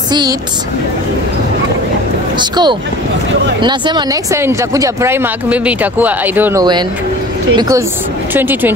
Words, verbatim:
Sit. Shko. Nasema next time nitakuja Primark, maybe itakuwa I don't know when. Because twenty twenty